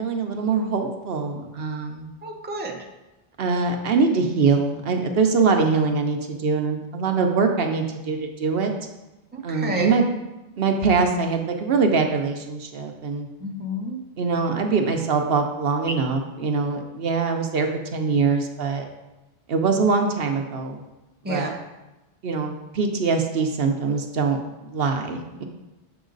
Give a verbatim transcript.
Feeling a little more hopeful. Um, uh, I need to heal. I, there's a lot of healing I need to do, and a lot of work I need to do to do it. Um, in my my past, I had like a really bad relationship, and you know, I beat myself up long enough. You know, yeah, I was there for ten years, but it was a long time ago. But Yeah. you know, P T S D symptoms don't lie.